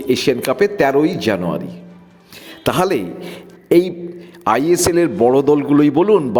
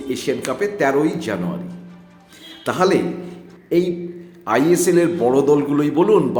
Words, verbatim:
Asian কাপে তেরোই জানুয়ারি। তাহলে এই আইএসএলের বড় দলগুলোই বলুন